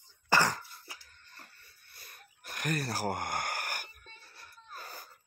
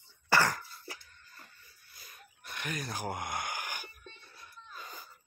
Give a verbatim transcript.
Ay, nako.